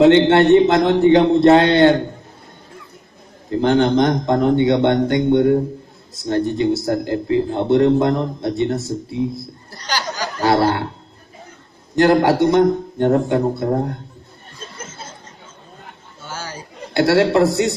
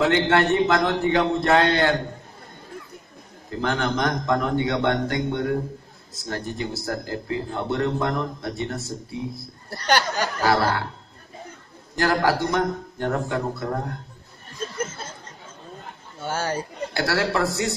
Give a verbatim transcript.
Balik ngaji panon juga mujair. Gimana mah panon juga banteng berem. Ngaji jeung Ustaz Epi, nah berem panon ngajina sedih. Arah. Nyerep atuh mah, nyerep kanu kerah. Eta teh persis